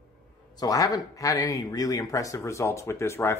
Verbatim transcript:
So I haven't had any really impressive results with this rifle.